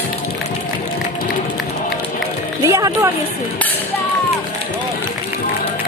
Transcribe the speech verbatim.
दिया हाटो आगे से